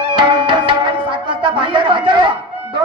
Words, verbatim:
सात वाजता बाहेर